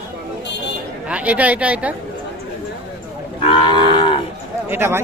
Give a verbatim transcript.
এটা এটা এটা এটা ভাই